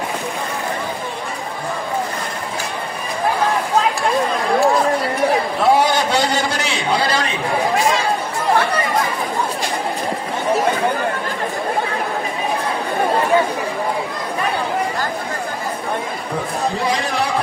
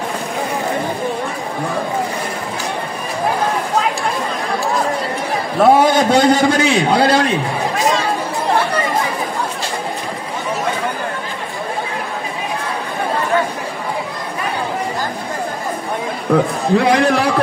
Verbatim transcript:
ल बोइजहरु पनि अगाडि आउने यो अहिले